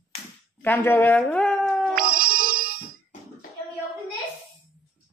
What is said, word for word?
Cam cho bé. Can we open this?